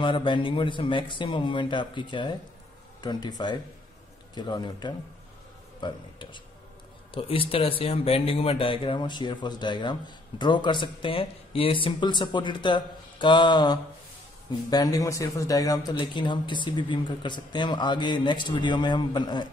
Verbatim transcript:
हमारा bending moment से maximum moment आपकी क्या है, पच्चीस किलो न्यूटन पर मीटर। तो इस तरह से हम बेंडिंग मोमेंट डायग्राम और शियर फोर्स डायग्राम ड्रॉ कर सकते हैं। ये सिंपल सपोर्टेड का बेंडिंग में शियर फोर्स डायग्राम था, लेकिन हम किसी भी बीम का कर सकते हैं। हम आगे नेक्स्ट वीडियो में हम